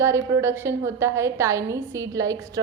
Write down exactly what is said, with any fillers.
का रिप्रोडक्शन होता है टाइनी सीड लाइक